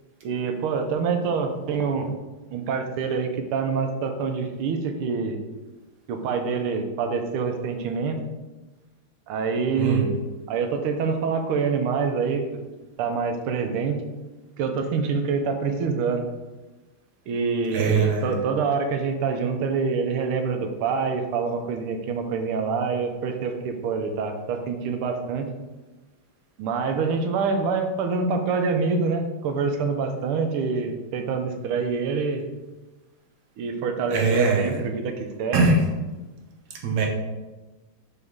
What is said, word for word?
E, pô, eu também tô, tenho um, um parceiro aí que tá numa situação difícil, que, que o pai dele faleceu recentemente. Aí, Hum. aí eu tô tentando falar com ele mais, aí tá mais presente, porque eu tô sentindo que ele tá precisando. E to- É, toda hora que a gente tá junto, ele, ele relembra do pai, fala uma coisinha aqui, uma coisinha lá, e eu percebo que, pô, ele tá, tá sentindo bastante. Mas a gente vai, vai fazendo papel de amigo, né? Conversando bastante, tentando distrair ele e fortalecer sempre, é, vida que segue. me-